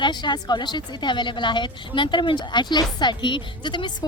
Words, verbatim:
बऱ्याचशा स्कॉलरशिप्स इथे अवेलेबल आहेत. नंतर म्हणजे ॲथलेट्ससाठी जे तुम्ही